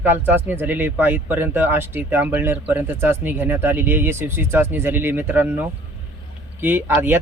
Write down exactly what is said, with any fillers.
काल चाचणी झालेली पहा, इथपर्यंत आष्टी ते अंबळनेरपर्यंत चाचणी घेण्यात आलेली आहे. यशस्वी चाचणी झालेली आहे मित्रांनो, की आज या